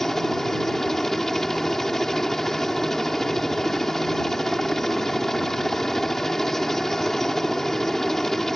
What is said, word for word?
(no speech)